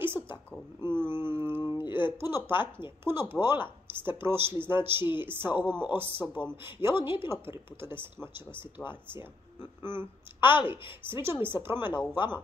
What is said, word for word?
isto tako, puno patnje, puno bola ste prošli, znači, sa ovom osobom. I ovo nije bilo prvi puta deset mačeva situacija. Ali, sviđa mi se promjena u vama.